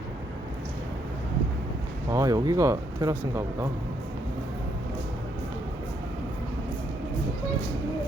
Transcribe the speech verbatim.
아, 여기가 테라스인가 보다.